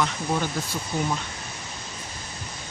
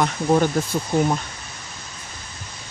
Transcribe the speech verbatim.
города Сухума.